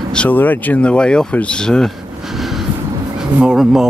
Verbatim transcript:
So they're edging the way up as uh, more and more